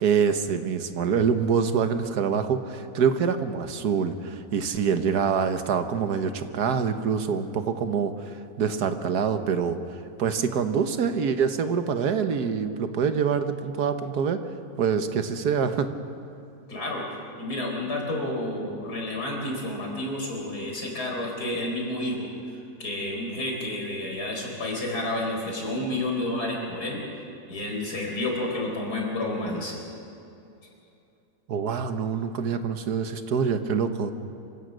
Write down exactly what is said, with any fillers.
Ese mismo, el, el- un Volkswagen Escarabajo, creo que era como azul. Y sí, él llegaba, estaba como medio chocado, incluso un poco como destartalado, pero pues si conduce y es seguro para él y lo puede llevar de punto A a punto B, pues que así sea. Claro, y mira, un dato relevante, informativo sobre ese carro es que él mismo dijo que un jeque de allá de esos países árabes le ofreció un millón de dólares por él y él se rió porque lo tomó en broma, dice. Oh, wow, no, nunca había conocido esa historia, qué loco.